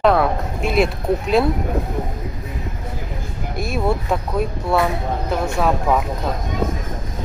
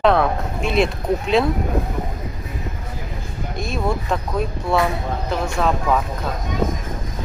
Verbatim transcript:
Так, билет куплен. И вот такой план этого зоопарка.